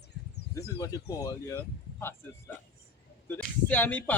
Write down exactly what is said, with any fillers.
This is what you call your passive stance. So the semi